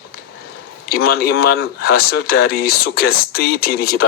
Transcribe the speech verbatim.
Iman-iman hasil dari sugesti diri kita.